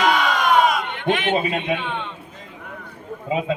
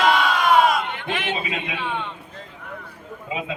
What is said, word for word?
खूप खूप अभिनंदन.